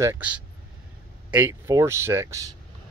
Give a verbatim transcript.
six, eight four six,